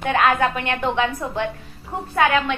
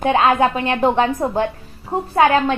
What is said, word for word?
तर आज आपण या दोघांसोबत खूप साऱ्या